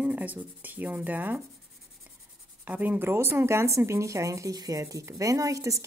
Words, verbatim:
also hier und da. Aber im Großen und Ganzen bin ich eigentlich fertig. Wenn euch das